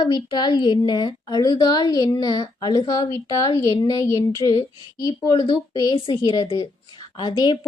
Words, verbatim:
விட்டால் என்ன, அழுதால் என்ன, அழுகாவிட்டால் என்ன என்று இப்பொழுது பேசுகிறது. அதே